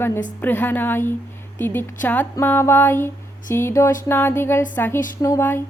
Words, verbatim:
നിസ്പൃഹനായി, തിദിക്ഷാത്മാവായി, ശീതോഷ്ണാദികൾ സഹിഷ്ണുവായി,